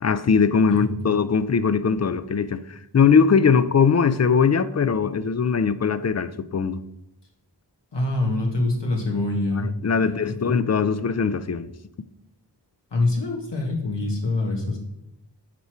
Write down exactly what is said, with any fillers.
así de comerme todo con frijol y con todo lo que le echan. Lo único que yo no como es cebolla, pero eso es un daño colateral, supongo. Ah, ¿no te gusta la cebolla? La detesto en todas sus presentaciones. A mí sí me gusta, ¿eh? Con guiso, a veces